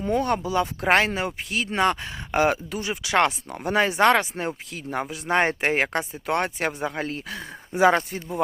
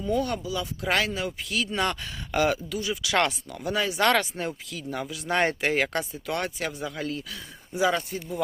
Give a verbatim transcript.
Допомога була вкрай необхідна дуже вчасно. Вона і зараз необхідна. Ви ж знаєте, яка ситуація взагалі зараз відбувається.